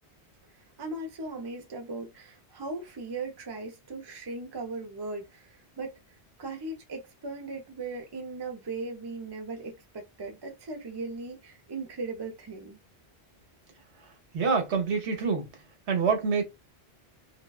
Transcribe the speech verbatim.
I'm also amazed about how fear tries to shrink our world, but courage expands it where- in a way we never expected. That's a really incredible thing. Yeah, completely true. And what make